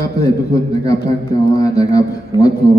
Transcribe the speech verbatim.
พระเดชพระคุณนะครับท่านเจ้าอาวาสนะครับวัด